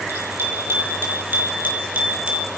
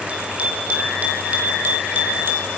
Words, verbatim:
(no speech)